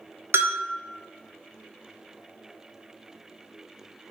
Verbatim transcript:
(no speech)